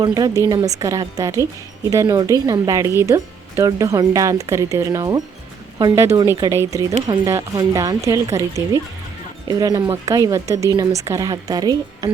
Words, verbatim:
ಕೊಂಡ್ರೆ ದಿ ನಮಸ್ಕಾರ ಹಾಕ್ತಾರ್ರಿ. ಇದ ನೋಡ್ರಿ ನಮ್ಮ ಬ್ಯಾಡಗಿದು ದೊಡ್ಡ ಹೊಂಡ ಅಂತ ಕರಿತೀವ್ರಿ ನಾವು. ಹೊಂಡ ದೋಣಿ ಕಡೆ ಐತ್ರಿ ಇದು, ಹೊಂಡ ಹೊಂಡ ಅಂತ ಹೇಳಿ ಕರಿತೀವಿ. ಇವರ ನಮ್ಮ ಅಕ್ಕ ಇವತ್ತು ದಿ ನಮಸ್ಕಾರ ಹಾಕ್ತಾರ್ರಿ.